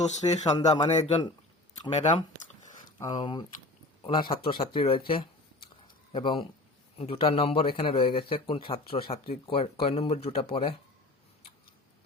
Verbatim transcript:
সুশ্রী সন্ধ্যা মানে একজন ম্যাডাম, ওনার ছাত্রছাত্রী রয়েছে এবং দুটা নম্বর এখানে রয়ে গেছে, কোন ছাত্রছাত্রী কয় নম্বর জুটা পড়ে।